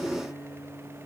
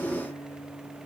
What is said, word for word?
(no speech)